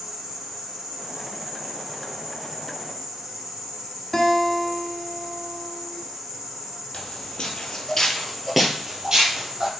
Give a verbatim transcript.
(no speech)